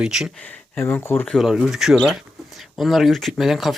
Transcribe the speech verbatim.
için hemen korkuyorlar, ürküyorlar. Onları ürkütmeden kafes